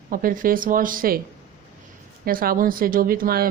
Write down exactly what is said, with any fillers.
और फिर face wash से या साबुन से, जो भी तुम्हारे